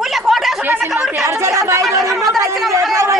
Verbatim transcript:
ఊళ్ళో కోటేశ్వర